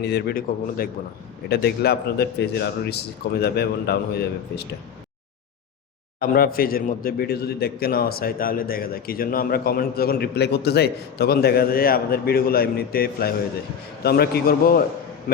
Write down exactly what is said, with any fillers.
নিজের ভিডিও কখনো দেখবো না। এটা দেখলে আপনাদের পেজের আরও রিচ কমে যাবে এবং ডাউন হয়ে যাবে পেজটা। আমরা পেজের মধ্যে ভিডিও যদি দেখতে না চাই তাহলে দেখা যায় কী জন্য আমরা কমেন্ট যখন রিপ্লাই করতে যাই তখন দেখা যায় আমাদের ভিডিওগুলো এমনিতে ফ্লাই হয়ে যায়। তো আমরা কী করব,